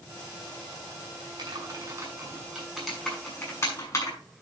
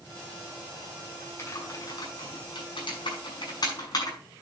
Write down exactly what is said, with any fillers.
(no speech)